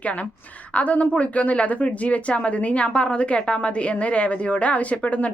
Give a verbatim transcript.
ാണ് അതൊന്നും പുളിക്കൊന്നുമില്ല, അത് ഫ്രിഡ്ജിൽ വെച്ചാൽ മതി, നീ ഞാൻ പറഞ്ഞത് കേട്ടാൽ മതി എന്ന് രേവതിയോട് ആവശ്യപ്പെടുന്നുണ്ട്.